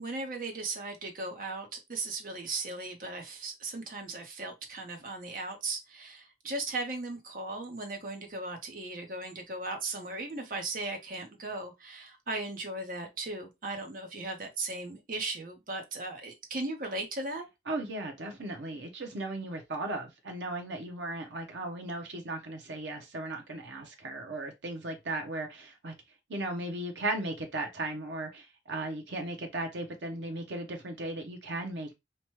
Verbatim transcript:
whenever they decide to go out, this is really silly, but I've sometimes I've felt kind of on the outs. Just having them call when they're going to go out to eat or going to go out somewhere, even if I say I can't go, I enjoy that too. I don't know if you have that same issue, but uh, it, can you relate to that? Oh, yeah, definitely. It's just knowing you were thought of and knowing that you weren't like, "Oh, we know she's not gonna say yes, so we're not gonna ask her," or things like that where, like, you know, maybe you can make it that time or, uh, you can't make it that day, but then they make it a different day that you can make.